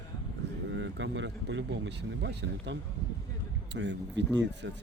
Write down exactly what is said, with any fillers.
Камера по-любому ще не бачить, але там видніється